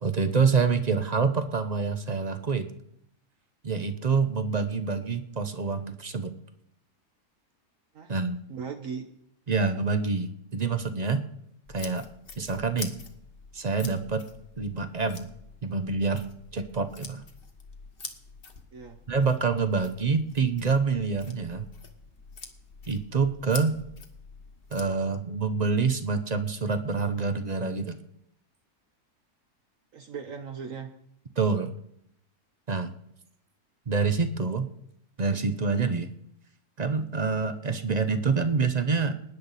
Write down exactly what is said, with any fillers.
Waktu itu saya mikir hal pertama yang saya lakuin, yaitu membagi-bagi pos uang tersebut. Hah? Nah, Bagi? Ya, ngebagi. Jadi maksudnya, kayak misalkan nih, saya dapat lima M, lima miliar jackpot gitu. Yeah. Saya bakal ngebagi tiga miliarnya itu ke uh, membeli semacam surat berharga negara gitu. S B N maksudnya? Betul. Nah, dari situ, dari situ aja nih, kan uh, S B N itu kan biasanya